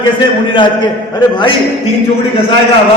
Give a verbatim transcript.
कैसे मुनिराज के, अरे भाई तीन चुगड़ी घसाएगा